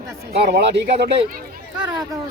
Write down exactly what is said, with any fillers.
ਘਰ ਵਾਲਾ ਠੀਕ ਆ ਤੁਹਾਡੇ? ਘਰ ਆ